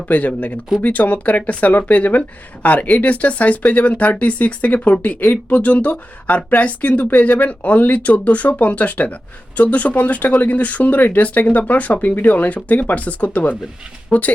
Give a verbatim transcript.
পেয়ে যাবেন। দেখেন খুবই চমৎকার একটা সালোয়ার পেয়ে যাবেন। আর এই ড্রেসটার সাইজ পেয়ে যাবেন থার্টি সিক্স থেকে ফোরটি এইট পর্যন্ত। আর প্রাইস কিন্তু পেয়ে যাবেন অনলি চোদ্দোশো পঞ্চাশ টাকা। চোদ্দোশো পঞ্চাশ টাকা হলে কিন্তু সুন্দর এই ড্রেসটা কিন্তু আপনারা শপিং ভিডিও অনলাইন শপ থেকে পারচেস করতে পারবেন। হচ্ছে